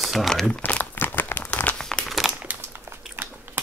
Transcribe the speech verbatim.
side.